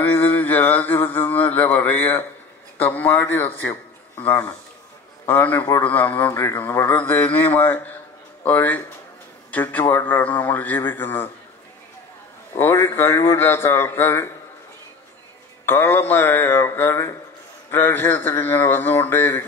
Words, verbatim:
ഇതിന് ജനാധിപത്യം എന്നല്ല പറയുക, തമ്മാടിപത്യം എന്നാണ്. അതാണ് ഇപ്പോൾ നടന്നുകൊണ്ടിരിക്കുന്നത്. വളരെ ദയനീയമായ ഒരു ചുറ്റുപാടിലാണ് നമ്മൾ ജീവിക്കുന്നത്. ഒരു കഴിവില്ലാത്ത ആൾക്കാർ, കള്ളന്മാരായ ആൾക്കാർ രാഷ്ട്രീയത്തിൽ ഇങ്ങനെ വന്നുകൊണ്ടേയിരിക്കും.